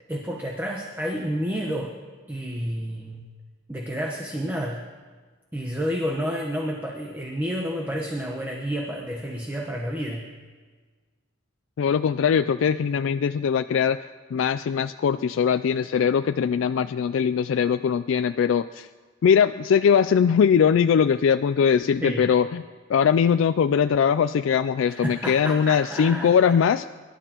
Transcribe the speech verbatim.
es porque atrás hay un miedo y de quedarse sin nada. Y yo digo, no, no me, el miedo no me parece una buena guía de felicidad para la vida. Todo lo contrario, creo que genuinamente eso te va a crear más y más cortisol a ti en el cerebro que termina marchitándote el lindo cerebro que uno tiene. Pero mira, sé que va a ser muy irónico lo que estoy a punto de decirte, sí. Pero ahora mismo tengo que volver al trabajo, así que hagamos esto. Me quedan unas cinco horas más